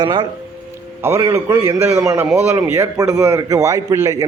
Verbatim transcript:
அதனால் அவர்களுக்குள் எந்த விதமான மோதலும் ஏற்படுவதற்கு வாய்ப்பில்லை.